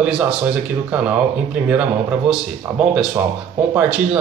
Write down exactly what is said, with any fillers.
Atualizações aqui do canal em primeira mão para você, tá bom, pessoal? Compartilhe